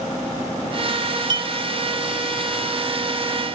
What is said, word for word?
(no speech)